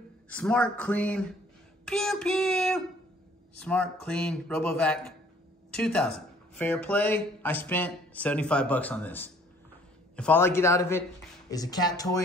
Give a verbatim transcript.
Smart Clean, pew pew. Smart Clean RoboVac two thousand. Fair play, I spent seventy-five bucks on this. If all I get out of it is a cat toy,